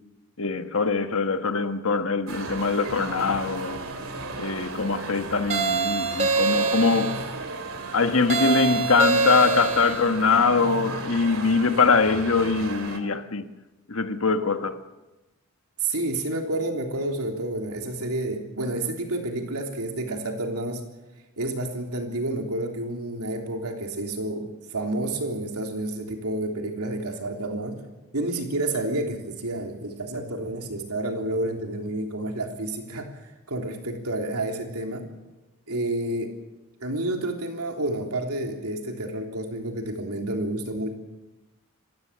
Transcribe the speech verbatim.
eh, sobre, sobre, sobre un tor- el, el tema de los tornados, eh, cómo afectan y, y, y cómo, cómo hay gente que le encanta cazar tornados y vive para ello y, y así, ese tipo de cosas. Sí, sí me acuerdo, me acuerdo sobre todo, bueno, esa serie, de- bueno, ese tipo de películas que es de cazar tornados es bastante antiguo, me acuerdo que hubo una época que se hizo famoso en Estados Unidos ese tipo de películas de cazar tornados. Yo ni siquiera sabía que existía el, el cazar tornados y hasta ahora no logro entender muy bien cómo es la física con respecto a, a ese tema. Eh, a mí otro tema, bueno, aparte de, de este terror cósmico que te comento, me gusta mucho.